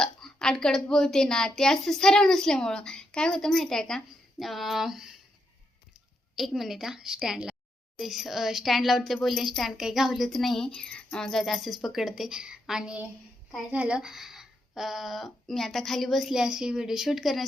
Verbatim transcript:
अडकडत बोलते ना ते असं सराव नसल्यामुळं काय होतं माहिती आहे का. एक मिनिट हा स्टँडला स्टँड लावते बोलले स्टँड काही गावलंच नाही जाते असंच पकडते. आणि काय झालं मी आता खाली बसले अशी व्हिडिओ शूट करण्यासाठी